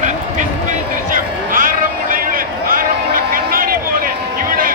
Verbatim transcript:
മിസ്മൈ ദൃശ്യം ആറന്മുളയുടെ ആറന്മുള കണ്ണാടി പോലെ ഇവിടെ